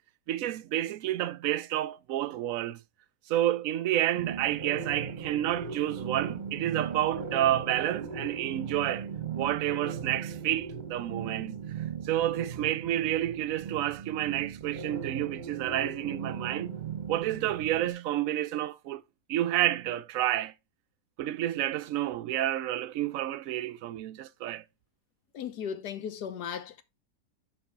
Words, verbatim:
which is basically the best of both worlds. So in the end, I guess I cannot choose one. It is about uh, balance and enjoy whatever snacks fit the moments. So this made me really curious to ask you my next question to you, which is arising in my mind. What is the weirdest combination of food you had uh, try? Could you please let us know? We are uh, looking forward to hearing from you. Just go ahead. Thank you. Thank you so much.